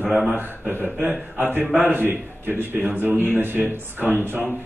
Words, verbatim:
w ramach P P P, a tym bardziej kiedyś pieniądze unijne się skończą